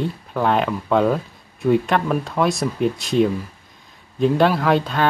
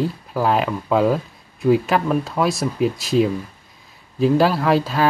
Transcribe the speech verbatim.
ផ្លែអំពិលជួយកាត់បន្ថយសម្ពាធឈាមយើងដឹងហើយថា